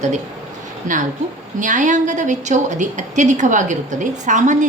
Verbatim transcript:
ನಾಲ್ಕು ನ್ಯಾಯಾಂಗದ ವೆಚ್ಚವು ಅದಿ ಅತ್ಯಧಿಕವಾಗಿರುತ್ತದೆ. ಸಾಮಾನ್ಯ